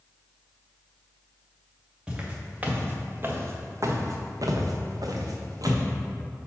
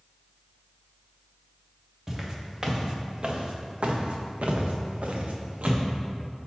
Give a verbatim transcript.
(no speech)